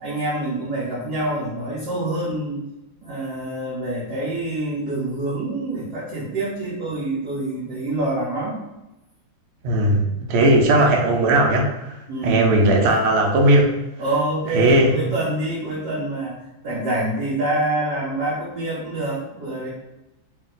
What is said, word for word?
anh em mình cũng phải gặp nhau để nói sâu hơn à, về cái đường hướng để phát triển tiếp, chứ tôi tôi thấy lo lắng lắm. Ừ. Thế thì chắc là hẹn ông bữa nào nhé. Ừ. Anh em mình lại ra làm công việc. Ok, thế cuối tuần đi, cuối tuần mà rảnh rảnh thì ta làm ba cốc bia cũng được. Rồi